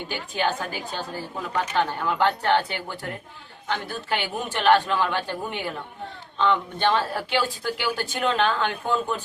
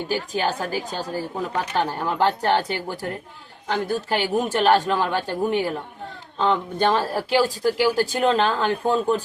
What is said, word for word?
দেখছি আসা দেখছি আসা দেখছি কোনো পাত্তা নাই। আমার বাচ্চা আছে এক বছরে, আমি দুধ খাইয়ে ঘুম চলে আসলো, আমার বাচ্চা ঘুমিয়ে গেল। জামা কেউ তো কেউ তো ছিল না, আমি ফোন করছি